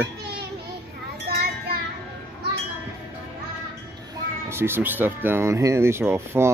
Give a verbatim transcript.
I see some stuff down here. These are all fall.